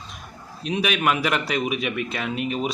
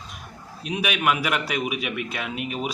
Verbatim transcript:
இந்த மந்திரத்தை உருஜபிக்க நீங்கள் ஒரு